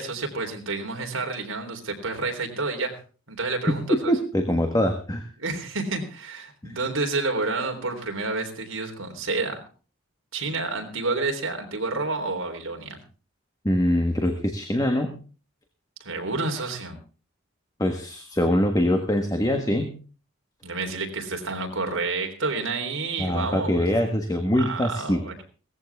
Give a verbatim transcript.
socio, pues hinduismo es esa religión donde usted pues reza y todo y ya. Entonces le pregunto, socio, Pues como todas. ¿dónde se elaboraron por primera vez tejidos con seda? ¿China, Antigua Grecia, Antigua Roma o Babilonia? Mm, creo que es China, ¿no? Seguro, socio. Pues según lo que yo pensaría, sí. Déjeme decirle que usted está en lo correcto. Bien ahí, Ah, para que vea, vamos. eso sí, es muy Ah, fácil. bueno.